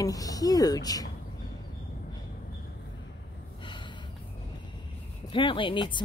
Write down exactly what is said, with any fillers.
and huge. Apparently it needs some